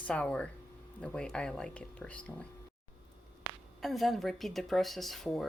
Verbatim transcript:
sour, the way I like it personally. And then repeat the process for